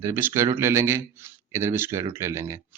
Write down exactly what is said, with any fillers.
इधर भी square root ले लेंगे, इधर भी स्क्वायर रूट ले लेंगे।